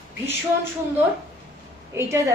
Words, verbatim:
ভীষণ সুন্দর। এইটা